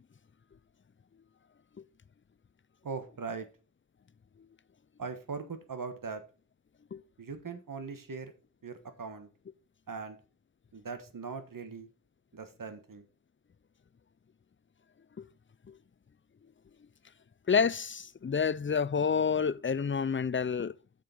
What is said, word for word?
Oh, right. I forgot about that. You can only share your account, and that's not really the same thing. Plus, there's the whole environmental